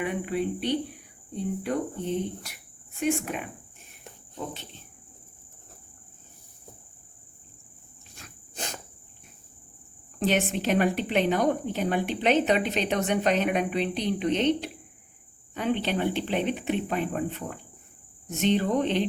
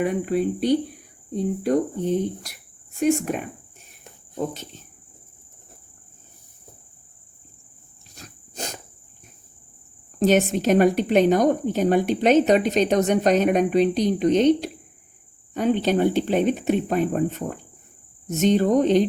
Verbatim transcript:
one hundred twenty into eight six gram. Okay. Yes, we can multiply now. We can multiply thirty-five thousand five hundred twenty into eight and we can multiply with three point one four. zero, eight